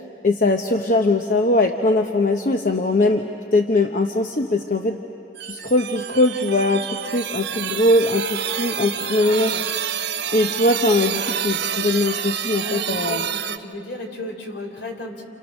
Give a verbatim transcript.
et ça surcharge mon cerveau avec plein d'informations et ça me rend même peut-être même insensible parce qu'en fait, tu scrolles, tu scrolles, tu vois un truc triste, un truc drôle, un truc fou, un truc nanana et tu vois, enfin, du coup, tu es complètement insensible en fait à Tu veux dire et tu re tu regrettes un petit